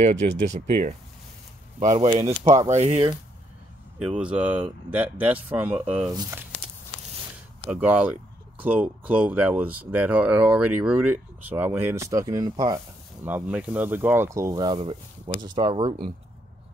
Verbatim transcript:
they'll just disappear. By the way, in this pot right here, it was uh that that's from a a, a garlic clove clove that was that had already rooted. So I went ahead and stuck it in the pot, and I'll make another garlic clove out of it once it start rooting.